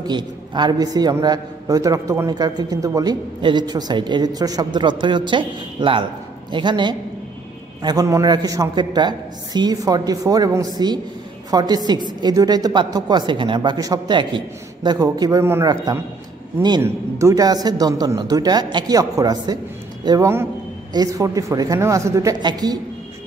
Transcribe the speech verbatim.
কি আরবিসি আমরা লোহিত রক্তকণিকাকে কিন্তু বলি এরিথ্রোসাইট। এরিথ্রো শব্দের অর্থই হচ্ছে লাল। এখানে এখন মনে রাখি সংকেতটা সি ফর্টি ফোর এবং সি ফর্টি সিক্স এই দুইটাই তো পার্থক্য আছে এখানে, আর বাকি সব তো একই। দেখো কীভাবে মনে রাখতাম, নিন দুইটা আছে দন্তন্য, দুইটা একই অক্ষর আছে, এবং এইচ ফোরটি ফোর এখানেও আছে দুইটা একই